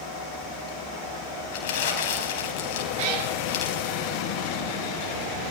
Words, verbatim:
(no speech)